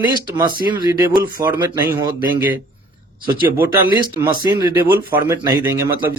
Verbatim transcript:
List machine readable format नहीं हो देंगे। सोचिए, voter list machine readable format नहीं देंगे, मतलब